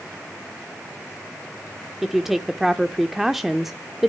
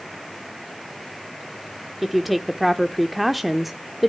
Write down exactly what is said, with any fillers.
If you take the proper precautions, the